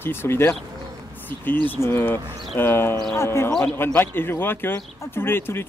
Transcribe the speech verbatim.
solidaire, cyclisme, euh, ah, run, run bike, et je vois que okay. tous les tous les